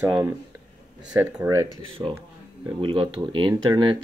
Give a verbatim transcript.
some set correctly. So we'll go to internet,